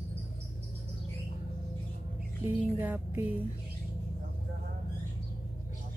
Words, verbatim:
dihinggapi.